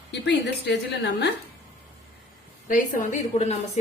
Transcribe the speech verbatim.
இப்போ இந்த ஸ்டேஜ்ல நம்ம ரைஸை வந்து இது கூட நம்ம